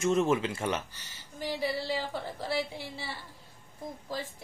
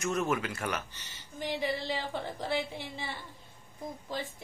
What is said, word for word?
জোরে বলবেন খালা। মেয়েটারে লেখাপড়া করাইতেই না, খুব কষ্ট।